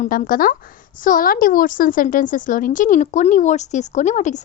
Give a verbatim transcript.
ఉంటాం కదా. సో అలాంటి వర్డ్స్ అండ్ సెంటెన్సెస్లో నుంచి నేను కొన్ని వర్డ్స్ తీసుకొని వాటికి